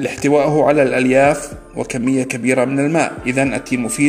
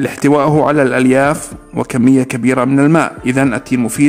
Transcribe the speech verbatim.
لاحتوائه على الألياف وكمية كبيرة من الماء. إذن التين مفيد